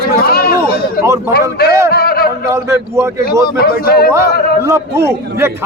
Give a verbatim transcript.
और बगल के बंगाल में बुआ के गोद में बैठा हुआ लप्पू, ये